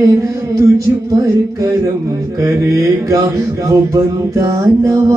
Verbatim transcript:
तुझ पर करम करेगा वो बंदा नवा।